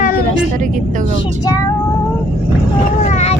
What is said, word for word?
ରାସ୍ତାରେ ଗୀତ ଗାଉଛି।